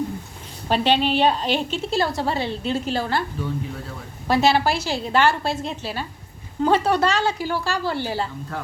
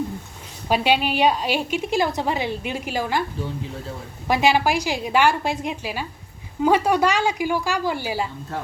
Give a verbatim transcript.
पण त्याने या हे किती किलोचं भरलेलं? दीड किलो ना, दोन किलोच्या वरती. पण त्यानं पैसे दहा रुपयेच घेतले ना, मग तो दहाला किलो का बोललेला?